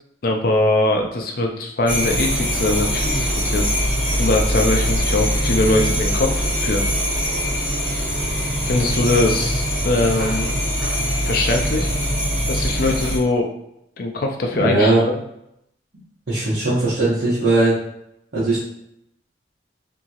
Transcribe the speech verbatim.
Aber das wird Fragen der Ethik sein, habe ich diskutiert. Und da zerbrechen sich auch viele Leute den Kopf für. Findest du das ähm, verständlich, dass sich Leute so den Kopf dafür einschlagen? Ja, ich finde es schon verständlich, weil, also ich